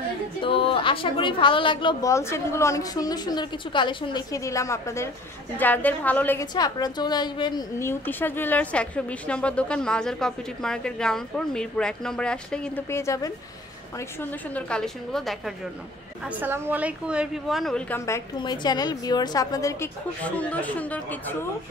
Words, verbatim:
তো আশা করি ভালো লাগলো। বল সেটগুলো অনেক সুন্দর সুন্দর কিছু কালেকশন দেখিয়ে দিলাম আপনাদের। যাদের ভালো লেগেছে আপনারা চলে আসবেন নিউ তিশা জুয়েলার্স একশো বিশ নম্বর দোকান, মাজার cooperative market, ground floor, Mirpur এক নম্বরে আসলে কিন্তু পেয়ে যাবেন অনেক সুন্দর সুন্দর কালেকশনগুলো দেখার জন্য। আসসালামু আলাইকুম everyone, welcome back to my channel. Viewers, আপনাদেরকে খুব সুন্দর সুন্দর কিছু